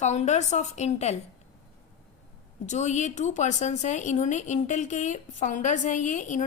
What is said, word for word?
founders of Intel, जो ये to persons हैं, इन्होंने इंटेल के फाउंडर्स हैं, ये इन्होंने